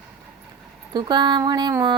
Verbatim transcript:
तुका म्हणे